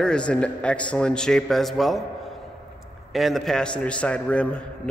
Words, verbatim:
is in excellent shape as well, and the passenger side rim